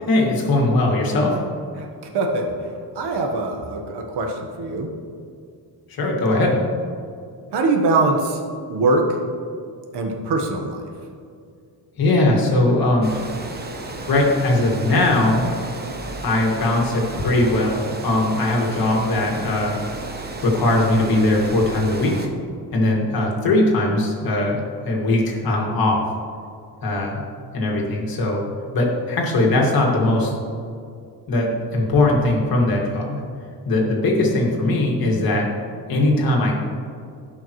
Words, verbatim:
Hey, it's going well. Yourself? Good. I have a, a, a question for you. Sure, go ahead. How do you balance work and personal life? Yeah, so um, right as of now, I balance it pretty well. Um, I have a job that uh, requires me to be there four times a week, and then uh, three times uh, a week I'm off uh, and everything. So, but actually, that's not the most the important thing from that job. The the biggest thing for me is that anytime I